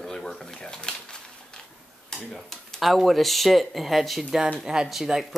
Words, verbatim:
Really work on the cat music. Here you go. I would have shit had she done, had she like